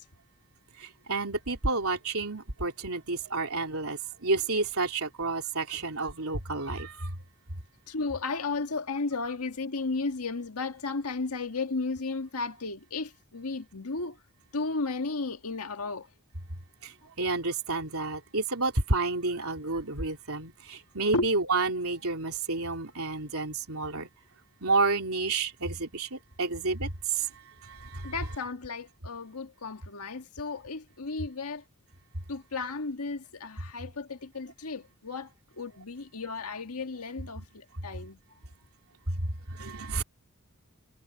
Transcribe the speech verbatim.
And the people watching opportunities are endless. You see such a cross section of local life. True, I also enjoy visiting museums, but sometimes I get museum fatigue if we do too many in a row. I understand that. It's about finding a good rhythm. Maybe one major museum and then smaller, more niche exhibition exhibits. That sounds like a good compromise. So, if we were to plan this uh, hypothetical trip, what would be your ideal length of time?